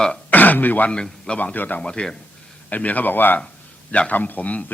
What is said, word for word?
มีวันหนึ่งระหว่างเที่ยวต่างประเทศไอ้เมียเขาบอกว่าอยากทำผม